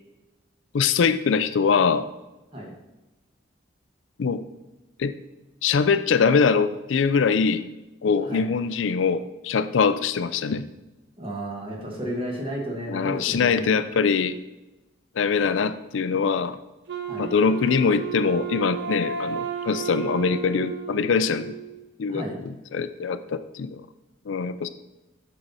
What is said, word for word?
ストイックな人は、はい。もう、え、喋っちゃダメだろっていうぐらい、こう、日はい。本人をシャットアウトしてましたね。ああ、やっぱそれぐらいしないとね、ダメあの、しですね。ないとやっぱりダメだなっていうのは、まあ、はい。どの国も行っても、今ね、あの、カズさんもアメリカ留、アメリカでしたよね。留学はい。されてあったっていうのは。うん、やっぱ